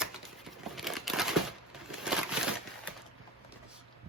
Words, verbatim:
(no speech)